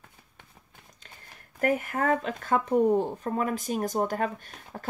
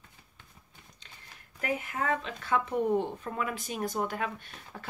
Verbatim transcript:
They have a couple, from what I'm seeing as well, they have a